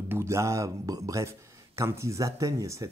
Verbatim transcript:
Bouddha, bref, quand ils atteignent cette